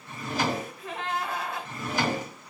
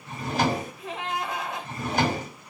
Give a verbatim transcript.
(no speech)